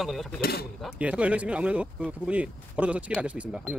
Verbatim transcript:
거네요. 자꾸 열리는 부분이니까. 예, 자꾸 열려 있으면 아무래도 그, 그 부분이 벌어져서 치기가 안 될 수도 있습니다. 아니면